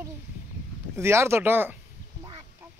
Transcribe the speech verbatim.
இது யார் தோட்டம்?